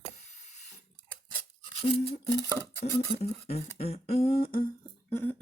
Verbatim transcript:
Mm-mm, mm-mm, mm-mm, mm-mm, mm-mm.